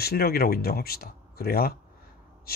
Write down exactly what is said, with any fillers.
실력이라고 인정합시다. 그래야